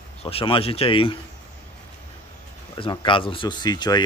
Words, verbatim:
Só chamar a gente aí, hein? Fazer uma casa no seu sítio aí.